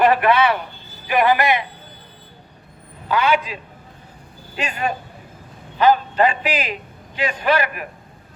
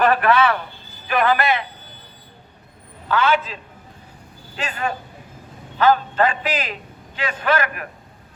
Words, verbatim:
वह गांव जो हमें आज इस हम धरती के स्वर्ग